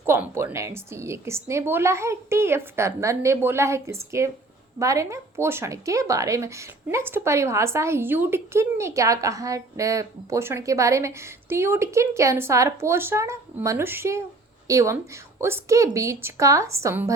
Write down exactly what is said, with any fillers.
Components. ये किसने बोला है? टी एफ टर्नर ने बोला है। किसके बारे में? पोषण के बारे में। नेक्स्ट परिभाषा है यूडकिन ने क्या कहा है पोषण के बारे में? तो यूडकिन के अनुसार पोषण मनुष्य एवं उसके बीच का संबंध